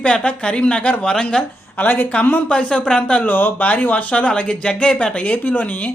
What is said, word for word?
పేట, కరీంనగర్, వరంగల్ అలాగే ఖమ్మం పరిసర ప్రాంతాల్లో భారీ వర్షాలు అలాగే జగ్గయ్యపేట ఏపీలోని